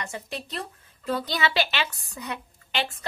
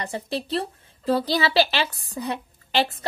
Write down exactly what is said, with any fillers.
सकते। क्यों? क्योंकि यहाँ पे x है, x का